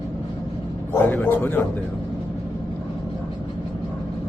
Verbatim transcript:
관리가 전혀 안 돼요.